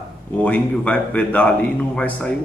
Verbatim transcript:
O ringue vai pedar ali e não vai sair